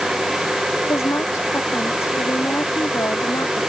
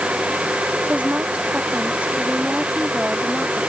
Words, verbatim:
His most second is the American bird market.